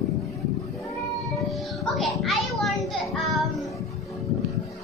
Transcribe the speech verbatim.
Okay, I want um